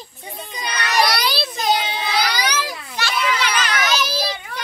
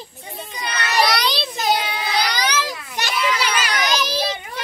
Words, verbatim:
subscribe.